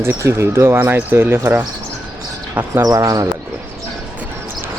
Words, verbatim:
যে কি ভিডিও বানাইতে হইলে আপনার বানানো লাগবে।